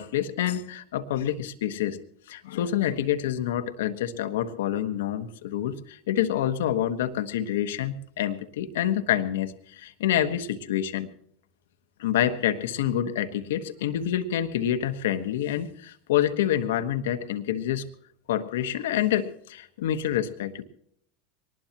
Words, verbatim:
place and uh, public spaces. Social etiquette is not uh, just about following norms, rules, it is also about the consideration, empathy, and the kindness in every situation. By practicing good etiquettes, individual can create a friendly and positive environment that encourages cooperation and uh, mutual respect.